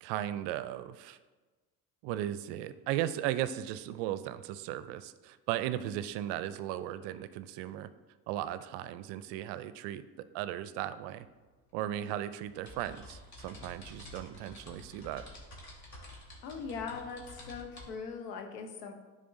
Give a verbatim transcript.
kind of what is it? I guess I guess it just boils down to service, but in a position that is lower than the consumer a lot of times, and see how they treat the others that way, or maybe how they treat their friends. Sometimes you just don't intentionally see that. Oh yeah, that's so true. Like it's so